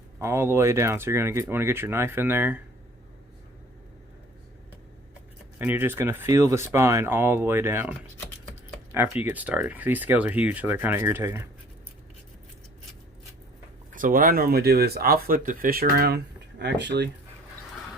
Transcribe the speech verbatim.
all the way down. So you're going to get want to get your knife in there, and you're just going to feel the spine all the way down after you get started. These scales are huge, so they're kind of irritating. So what I normally do is I'll flip the fish around, actually,